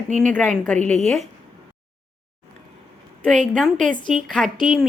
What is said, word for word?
ચટણીને grind કરી લઈએ. તો એકદમ ટેસ્ટી ખાટી